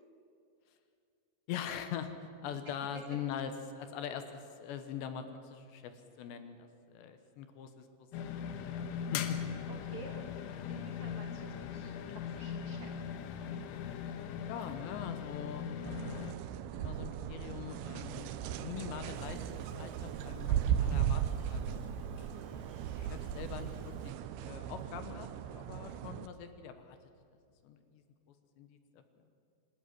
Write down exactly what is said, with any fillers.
Ja, also da sind als als Allererstes, äh, sind da mal toxische Chefs zu nennen. Das, äh, ist 'n großes, großes Thema, ja. Okay, und in inwiefern meinst du tox toxischen Chef? Ja, ne, also immer so 'n Kriterium, ähm, minimale Leistungsbereitschaft, also maximale Erwartungshaltung. Der Chef selber nicht wirklich, äh, Aufgaben hat, aber schon immer sehr viel erwartet. Das ist so 'n riesengroßes Indiz dafür.